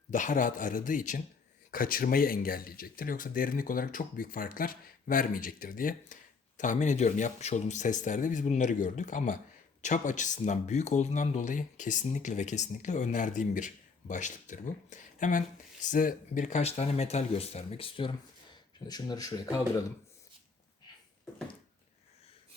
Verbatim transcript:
daha rahat aradığı için kaçırmayı engelleyecektir. Yoksa derinlik olarak çok büyük farklar vermeyecektir diye tahmin ediyorum. Yapmış olduğumuz testlerde biz bunları gördük ama çap açısından büyük olduğundan dolayı kesinlikle ve kesinlikle önerdiğim bir başlıktır bu. Hemen size birkaç tane metal göstermek istiyorum. Şimdi şunları şuraya kaldıralım.